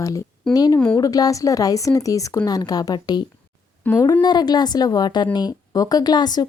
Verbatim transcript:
నేను మూడు గ్లాసుల రైస్ని తీసుకున్నాను కాబట్టి మూడున్నర గ్లాసుల వాటర్ని ఒక గ్లాసు